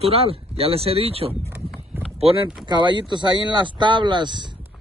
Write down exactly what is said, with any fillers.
natural, ya les he dicho. Ponen caballitos ahí en las tablas